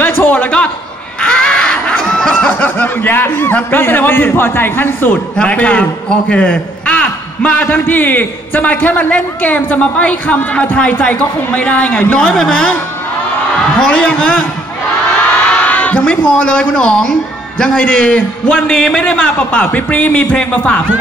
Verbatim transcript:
ก็โชว์แล้วก็อย่างเงี้ยก็แสดงว่าคุณพอใจขั้นสุดนะครับโอเคอ่ะมาทั้งทีจะมาแค่มาเล่นเกมจะมาใบ้คำจะมาทายใจก็คงไม่ได้ไงพี่น้อยไปไหมพอหรือยังฮะยังไม่พอเลยคุณอ๋องยังไงดีวันนี้ไม่ได้มาเปล่าๆปรี้ๆมีเพลงมาฝาก